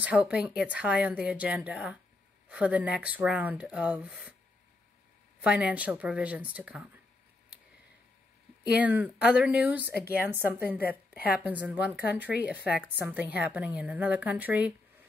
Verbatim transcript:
hoping it's high on the agenda for the next round of financial provisions to come. In other news, again, something that happens in one country affects something happening in another country.